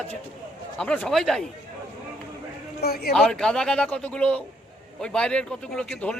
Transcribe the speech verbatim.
আমরা সবাই দায়ী। আর গাদা গাদা কতগুলো ওই বাইরের কতগুলোকে ধরে